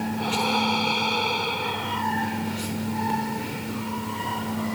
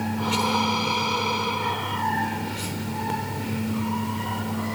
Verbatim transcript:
(no speech)